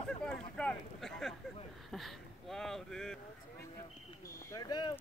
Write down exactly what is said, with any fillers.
Got it. Wow, dude. They're down.